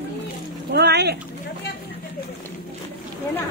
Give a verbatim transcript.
Mulai.